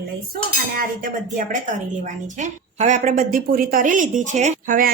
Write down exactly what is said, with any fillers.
લઈશું અને આ રીતે બધી આપણે તરી લેવાની છે। હવે આપણે બધી પૂરી તરી લીધી છે। હવે